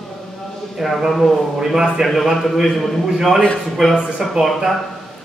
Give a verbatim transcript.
Eravamo rimasti al novantaduesimo di Mugioli su quella stessa porta